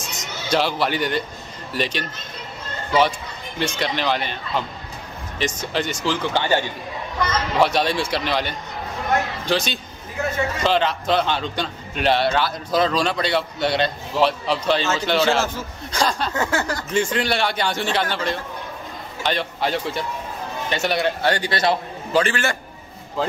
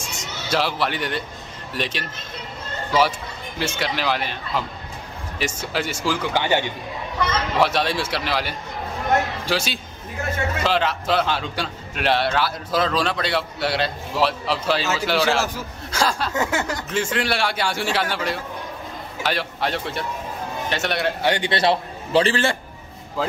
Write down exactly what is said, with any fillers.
जगह को गाली दे दे, लेकिन बहुत मिस करने वाले हैं हम इस, इस स्कूल को। कहाँ जा रही थी? बहुत ज़्यादा ही मिस करने वाले हैं। जोशी थोड़ा रा, थोड़ा हाँ रुकता ना, थोड़ा रोना पड़ेगा लग रहा है बहुत। अब थोड़ा इमोशनल हो रहा है। ग्लिसरीन लगा के आंसू निकालना पड़ेगा। आ जाओ आ जाओ कोचर, कैसा लग रहा है? अरे दीपेश आओ, बॉडी बिल्डर।